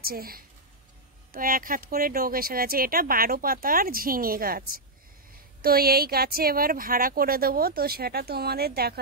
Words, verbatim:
তো এক হাত করে ডোগ এসে গেছে। এটা বারো পাতার ঝিঙে গাছ। তো এই গাছে এবার ভাড়া করে দেবো, তো সেটা তোমাদের দেখা